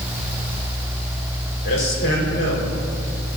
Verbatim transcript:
S N L